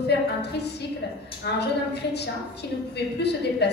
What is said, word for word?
Faire un tricycle à un jeune homme chrétien qui ne pouvait plus se déplacer.